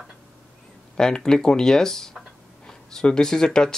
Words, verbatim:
and click on yes. So this is a touch